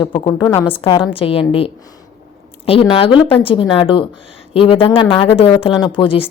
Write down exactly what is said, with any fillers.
చెప్పుకుంటూ నమస్కారం చేయండి. ఈ నాగుల పంచమి నాడు ఈ విధంగా నాగదేవతలను పూజిస్తే